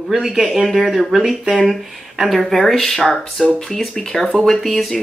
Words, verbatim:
really get in there. They're really thin and they're very sharp, so please be careful with these. You